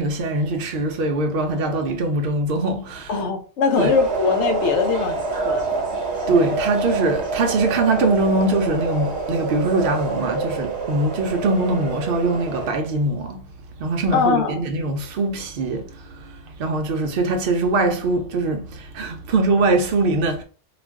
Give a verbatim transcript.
那个西安人去吃，所以我也不知道他家到底正不正宗。哦，那可能就是国内别的地方对，他就是他其实看他正不正宗，就是那个那个，比如说肉夹馍嘛，就是我们就是正宗的馍是要用那个白吉馍，然后它上面会有一点点那种酥皮，哦、然后就是所以它其实是外酥，就是不能说外酥里嫩。